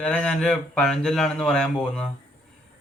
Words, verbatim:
ഞാനൊരു പഴഞ്ചൊല്ലാണെന്ന് പറയാൻ പോകുന്നത്.